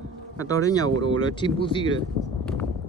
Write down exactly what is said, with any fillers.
Tao đến nhà ổ đồ là chim bút gì đấy.